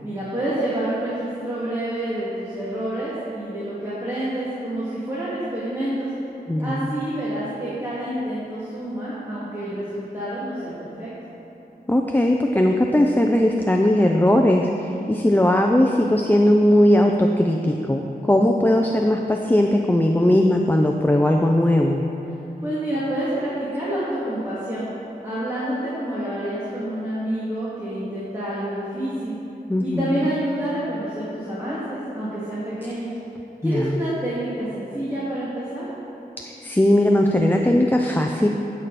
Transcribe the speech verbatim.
Mira, puedes llevar un registro breve de tus errores y de lo que aprendes, como si fueran experimentos. Ya. Así verás que cada intento suma, aunque el resultado no sea perfecto. Ok, porque nunca pensé en registrar mis errores. Y si lo hago y sigo siendo muy autocrítico, ¿cómo puedo ser más paciente conmigo misma cuando pruebo algo nuevo? Pues mira, puedes practicar la autocompasión, hablándote como lo harías con un amigo que intenta algo difícil. Y también Ujú. ayuda a reconocer tus avances, aunque sean pequeños. ¿Quieres Ya. una técnica sencilla para empezar? Sí, mira, me gustaría una técnica fácil.